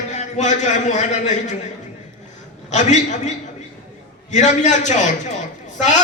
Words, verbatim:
वह जो है मुहाना नहीं चूम अभी हीरा मियां चौर